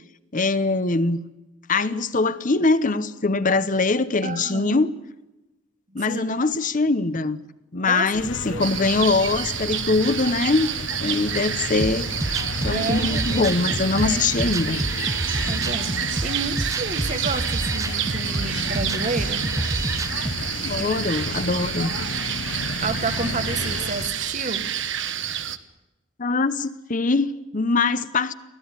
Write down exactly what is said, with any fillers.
É, Ainda Estou Aqui, né? Que é nosso filme brasileiro, queridinho, mas eu Sim. não assisti ainda. Mas, Nossa, assim, como ganhou Oscar e tudo, né? Aí deve ser um filme é, muito bom, mas eu não assisti ainda. tá vendo? Tem muitos filmes. Você gosta assim, de filme brasileiro? Adoro, adoro. Auto da Compadecida, você assistiu? Eu assisti, mas